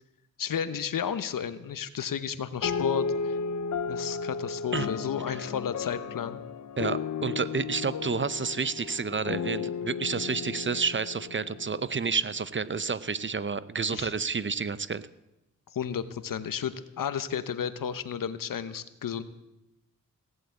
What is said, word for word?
Ich will, ich will auch nicht so enden. Ich, deswegen, ich mache noch Sport. Das ist Katastrophe. So ein voller Zeitplan. Ja, und ich glaube, du hast das Wichtigste gerade erwähnt. Wirklich das Wichtigste ist Scheiß auf Geld und so. Okay, nicht Scheiß auf Geld, das ist auch wichtig, aber Gesundheit ist viel wichtiger als Geld. hundert Prozent. Ich würde alles Geld der Welt tauschen, nur damit ich einen gesund